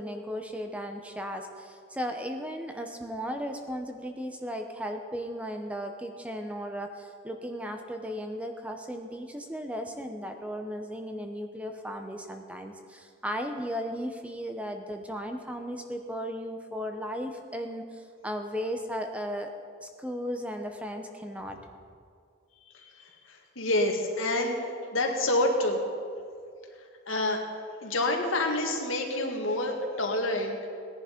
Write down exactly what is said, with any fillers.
negotiate and shares. So even a small responsibilities like helping in the kitchen or uh, looking after the younger cousin teaches the lesson that are missing in a nuclear family sometimes. I really feel that the joint families prepare you for life in uh, ways that uh, schools and the friends cannot. Yes, and that's so true. Uh, Joint families make you more tolerant